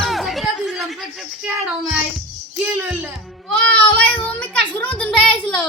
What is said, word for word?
কেলো ও ভাই ও আমি কাশুর মতন ভাই আইছিল